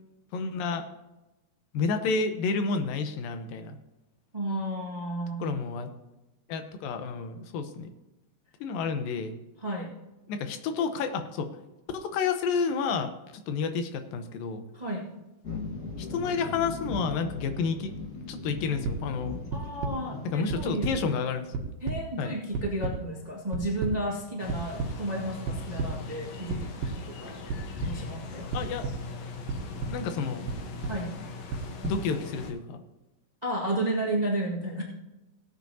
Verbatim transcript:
そんな目立てれるもんないしな、みたいなところあもあ、いや、とか、うん、そうですね。っていうのもあるんで、あ、はい、なんか人と会、あ、そう、人と会話するのはちょっと苦手意識あったんですけど、はい。人前で話すのはなんか逆にいけ、ちょっといけるんですよ。あの、ああ、なんかむえ、しろちょっとテンションどういう、が上がるんですよ。えーどういうはい。きっかけがあったんですか？その自分が好きだな、人前で話すのが好きだなって気づいた時とか、にしますか？あ、いや、なんかその、はい。ドキドキするというか、ああ、アドレナリンが出るみたいな。